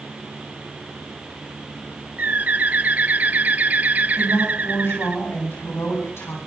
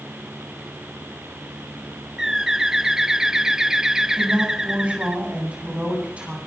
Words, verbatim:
Do not forge wrong and heroic talk.